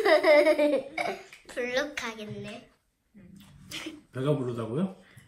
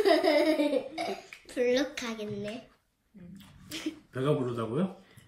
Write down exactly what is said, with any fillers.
불룩하겠네. 배가 부르다고요?